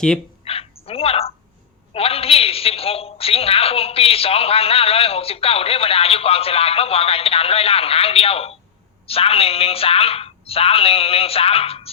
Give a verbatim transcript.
สิบงวดวันที่สิบหกสิงหาคมปีสองพันห้าร้อยหกสิบเก้าเทวดาอยู่กองสลากมาบอกอาจารย์ร้อยล้านหางเดียวสามหนึ่งหนึ่งสามสามหนึ่งหนึ่งสาม